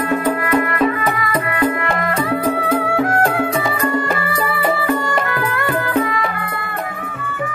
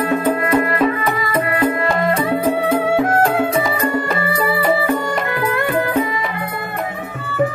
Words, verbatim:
(no speech)